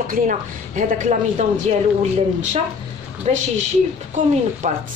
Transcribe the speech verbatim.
لينا هذاك لاميدون ديالو ولا النشا باش يجي كومين بات.